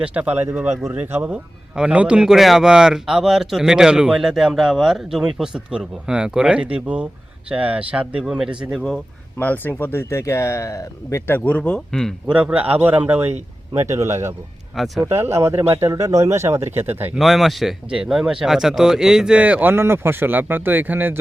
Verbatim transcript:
পেস্টা পালাই দেব বা গরুরে খাওয়াবো, আবার নতুন করে আবার আবার চৈত্র মাসের পয়লাতে আমরা আবার জমি প্রস্তুত করব। হ্যাঁ, করে মাটি দেব, সার দেব, মেডিসিন দেব, মালচিং পদ্ধতিতে বেডটা ঘুরবো, ঘোরার পরে আবার আমরা ওই মেটালো লাগাবো। আচ্ছা, টোটাল আমাদের মেটালোটা নয় মাস আমাদের খেতে থাকে। নয় মাসে? জি, নয় মাসে। আচ্ছা, তো এই যে অন্যান্য ফসল আপনার তো এখানে